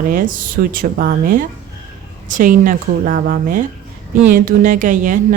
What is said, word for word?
တယ်ဆူချပါမယ်ချိန်နှစ်ခုလာပါမယ်ပြီးရင်သူနဲ့ကရဲ့